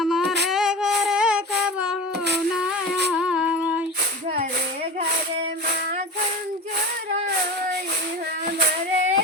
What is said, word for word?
हमारे घरे कबहू न आवई घरे घरे माखन चोराई हमारे